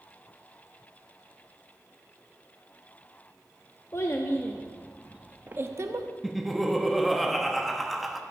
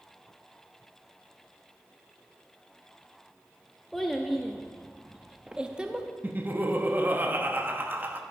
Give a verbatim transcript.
Hola, miren. Estamos...